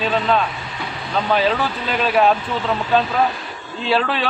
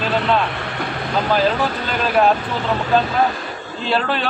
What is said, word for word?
ನೀರನ್ನು ನಮ್ಮ ಎರಡೂ ಜಿಲ್ಲೆಗಳಿಗೆ ಹಂಚುವುದರ ಮುಖಾಂತರ ಈ ಎರಡು